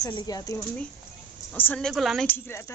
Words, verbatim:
चले के आती मम्मी, और संडे को लाना ही ठीक रहता है।